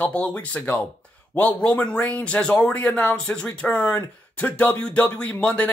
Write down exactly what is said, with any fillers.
a couple of weeks ago. Well, Roman Reigns has already announced his return to W W E Monday Night